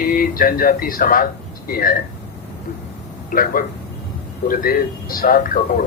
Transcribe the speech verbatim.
जनजाति समाज की है, लगभग पूरे देश सात करोड़